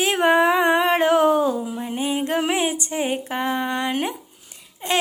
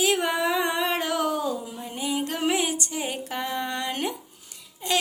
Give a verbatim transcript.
વાળો મને ગમે છે કાન